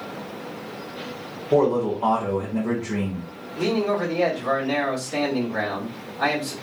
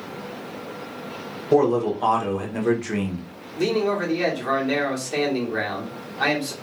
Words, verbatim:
Poor little Otto had never dreamed. Leaning over the edge of our narrow standing ground, I am